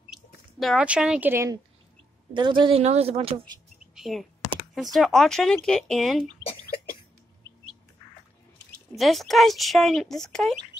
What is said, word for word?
They're all trying to get in. Little do they know there's a bunch of here. Since they're all trying to get in, this guy's trying. This guy